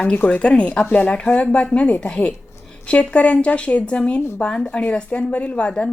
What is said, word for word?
अंगी कुलकर्णी आपल्याला ठळक बातम्या देत आहे. शेतकऱ्यांच्या शेतजमीन, बांध आणि रस्त्यांवरील वादांवर